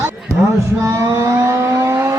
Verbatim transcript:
ভাষা